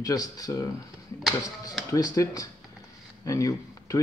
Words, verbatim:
Just uh, just twist it, and you